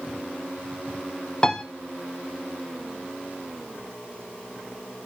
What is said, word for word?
(no speech)